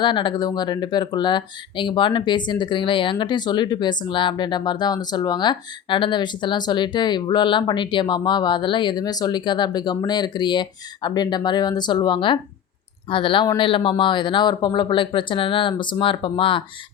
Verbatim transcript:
தான் நடக்குது உங்கள் ரெண்டு பேருக்குள்ளே, நீங்கள் பாட்டுன்னு பேசிட்டு இருக்கிறீங்களா, என்கிட்டையும் சொல்லிவிட்டு பேசுங்களேன் அப்படின்ற மாதிரி தான் வந்து சொல்லுவாங்க. நடந்த விஷயத்தெல்லாம் சொல்லிவிட்டு இவ்வளோலாம் பண்ணிட்டியா மாமா, அதெல்லாம் எதுவுமே சொல்லிக்காத அப்படி கம்முனே இருக்கிறியே அப்படின்ற மாதிரி வந்து சொல்லுவாங்க. அதெல்லாம் ஒன்றும் இல்லை மாமா, எதனா ஒரு பொம்பளை பிள்ளைக்கு பிரச்சனைனா நம்ம சும்மா இருப்போம்மா,